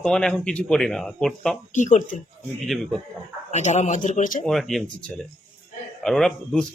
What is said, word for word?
বর্তমানে এখন কিছু করি না, করতাম। কি করতেন? আমি বিজেপি করতাম। আর যারা মারধর করেছে ওরা টিএমসি ছেলে, আর ওরা